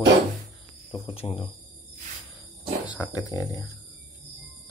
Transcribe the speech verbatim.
Tuh kucing tuh sakit kayaknya dia.